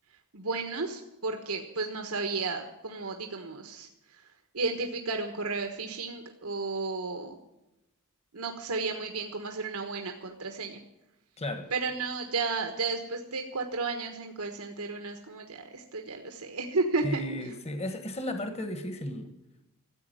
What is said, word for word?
Buenos porque pues no sabía cómo, digamos, identificar un correo de phishing o no sabía muy bien cómo hacer una buena contraseña. Claro. Pero no, ya, ya después de cuatro años en call center, uno es como ya, esto ya lo sé. Sí, sí, esa, esa es la parte difícil.